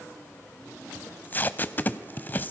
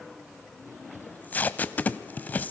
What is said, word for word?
(no speech)